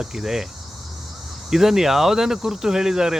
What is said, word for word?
ಹಾಕಿದೆ. ಇದನ್ನು ಯಾವುದನ್ನು ಕುರಿತು ಹೇಳಿದ್ದಾರೆ